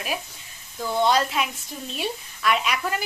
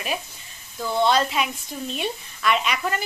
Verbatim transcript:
তো all thanks to নীল। আর এখন আমি